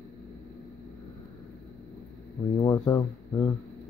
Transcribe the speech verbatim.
You want some? Huh?